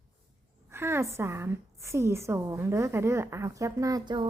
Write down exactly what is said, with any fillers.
ห้าสามสี่สองเด้อค่ะเด้อเอาแคปหน้าจอ